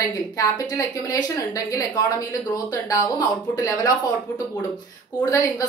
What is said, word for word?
Capital accumulation ഉണ്ടെങ്കിൽ എക്കോണമിയിൽ growth ഉണ്ടാവും, output level of output കൂടും. കൂടുതൽ ഇൻവെസ്റ്റ്